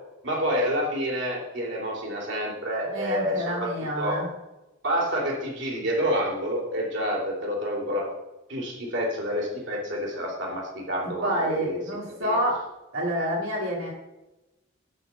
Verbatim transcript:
Ma poi alla fine ti elemosina sempre e Niente, la mia, soprattutto basta che ti giri dietro l'angolo e già te, te lo trovi con la più schifezza delle schifezze che se la sta eh. masticando come quelli Poi, che si non so, capienza. allora la mia viene